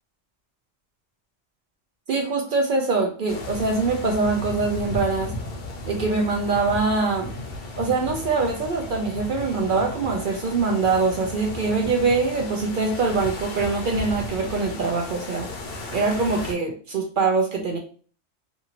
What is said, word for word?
Sí, justo es eso, que, o sea, sí me pasaban cosas bien raras, de que me mandaba, o sea, no sé, a veces hasta mi jefe me mandaba como a hacer sus mandados, así de que, oye, ve y deposita esto al banco, pero no tenía nada que ver con el trabajo, o sea, eran como que sus pagos que tenía.